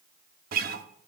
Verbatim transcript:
(no speech)